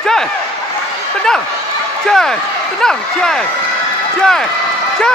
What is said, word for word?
Chơi. Tenang. Chơi. Tenang. Chơi. Chơi.